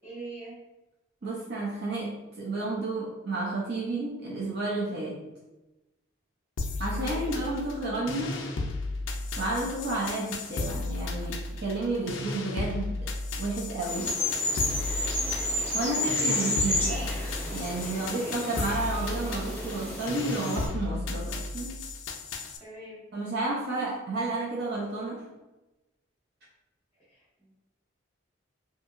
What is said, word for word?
بص انا اتخانقت برضه مع خطيبي الاسبوع اللي فات عشان برضه خرجنا وعايز يتصل عليا في الشارع، يعني كلمني باسلوب بجد وحش قوي، وانا سبت الاسلوب بقى. يعني لو جيت افكر معايا ربنا ما رضيتش يوصلني لو رحت مواصلات، تمام. فمش عارفه هل انا كده غلطانه.